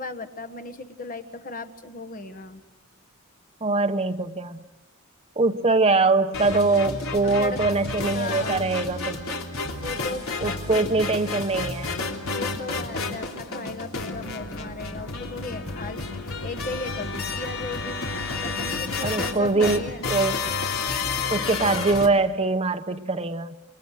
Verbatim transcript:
बात बता, मनीषा की तो लाइफ तो खराब हो गई ना। और नहीं तो क्या। उसका क्या, उसका तो वो तो नशे में हमेशा रहेगा, तो उसको इतनी टेंशन नहीं है। तो ऐसे अपना खाएगा पीएगा मौज मारेगा, उसको थोड़ी आज एक गई है कल दूसरी आ जाएगी। और उसको भी तो उसके साथ भी वो ऐसे ही मारपीट करेगा।